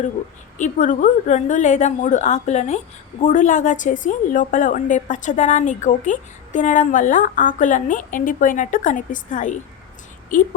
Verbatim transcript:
పురుగు. ఈ పురుగు రెండు లేదా మూడు ఆకులని గూడులాగా చేసి లోపల ఉండే పచ్చదనాన్ని గోకి తినడం వల్ల ఆకులన్నీ ఎండిపోయినట్టు కనిపిస్తాయి. ఈ